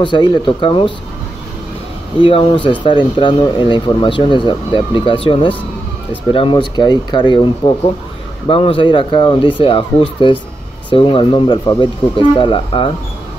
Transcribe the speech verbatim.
Ahí le tocamos y vamos a estar entrando en la información de, de aplicaciones. Esperamos que ahí cargue un poco. Vamos a ir acá donde dice ajustes según el nombre alfabético, que está la A.